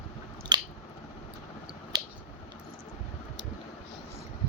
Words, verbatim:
(no speech)